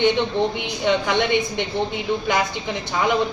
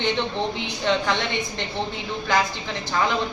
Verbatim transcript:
ఏదో gobi colour వేసిండే గోబీలు plastic అని చాలా